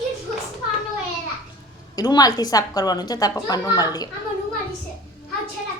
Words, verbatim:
રૂમાલથી સાફ કરવાનું છે. તારા પપ્પાનો રૂમાલ લ્યો.